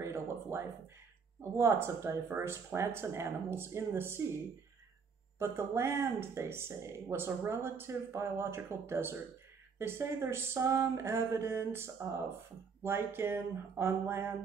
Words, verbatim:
cradle of life. Lots of diverse plants and animals in the sea. But the land, they say, was a relative biological desert. They say there's some evidence of lichen on land,